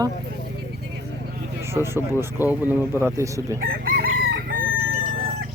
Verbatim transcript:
Щось обов'язково будемо вибирати і собі.